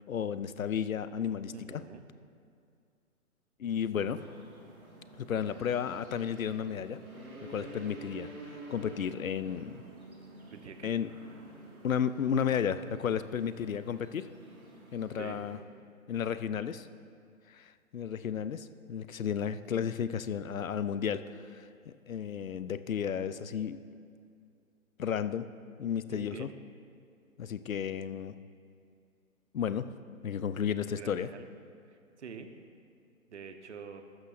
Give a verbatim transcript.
o en esta villa animalística. Y bueno, superan la prueba. También les dieron una medalla, la cual les permitiría competir en, en una, una medalla, la cual les permitiría competir en otra, en las regionales, en las regionales, en las que sería la clasificación a, al mundial eh, de actividades así random y misterioso. Así que, bueno, hay que concluir nuestra historia. Sí, de hecho.